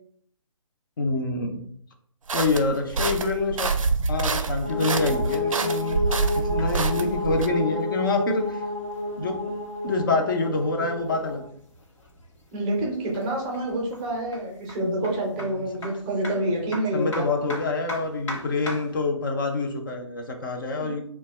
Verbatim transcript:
음, यार अच्छा हाँ शांति तो नहीं आएगी जिंदगी खबर भी नहीं है, लेकिन वहाँ फिर जो जिस बातें युद्ध हो रहा है वो बात अलग है। लेकिन कितना समय हो चुका है इस युद्ध को चलते हुए, मुझे तो कभी कभी यकीन नहीं। समय तो बहुत हो गया है और यूक्रेन तो बर्बाद ही हो चुका है ऐसा कहा जाए। और